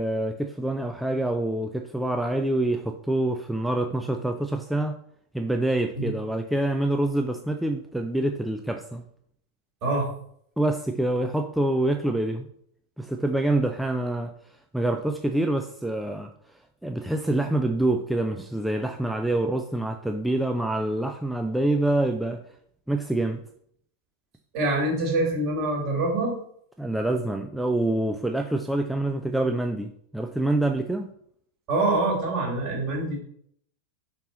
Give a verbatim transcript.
آه، كتف ضاني او حاجه او كتف بقر عادي، ويحطوه في النار اتناشر تلتاشر ساعه، يبقى دايب كده. وبعد كده يعملوا رز بسمتي بتتبيله الكبسه، اه. بس كده، ويحطوا وياكلوا بايديهم. بس تبقى جامده الحقيقه. انا ما جربتهاش كتير، بس آه، بتحس اللحمه بتدوب كده، مش زي اللحمه العاديه، والرز مع التتبيله مع اللحمه الدايبه يبقى ميكس جامد. يعني انت شايف ان انا اجربها؟ انا لازما، وفي الاكل السعودي كمان لازم تجرب المندي. جربت المندي قبل كده؟ اه اه طبعا، لا المندي